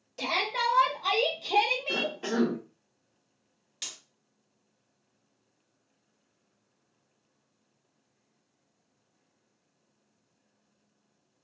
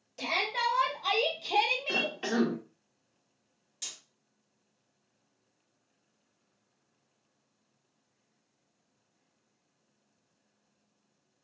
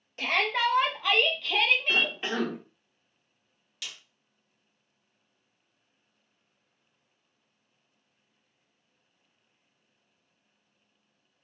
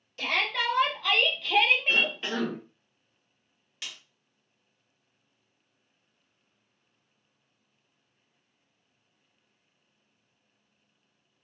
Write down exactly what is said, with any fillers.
ten dollars? Are you kidding me?